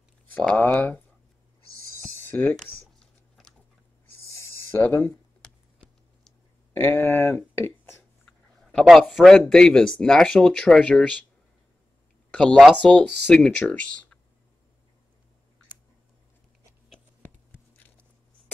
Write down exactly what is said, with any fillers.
five, six, seven, and eight. How about Fred Davis, National Treasures, Colossal Signatures?